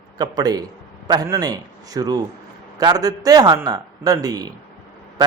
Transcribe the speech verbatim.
ਕੱਪੜੇ ਪਹਿਨਣੇ ਸ਼ੁਰੂ ਕਰ ਦਿੱਤੇ ਹਨ। ਡੰਡੀ